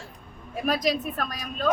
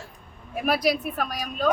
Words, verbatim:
emergency సమయంలో